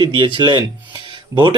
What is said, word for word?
দিয়েছিলেন। ভোটে